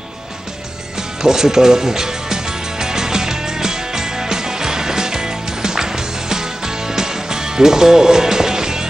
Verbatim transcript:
Parfait par la donc. Ducho.